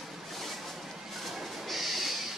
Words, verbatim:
(no speech)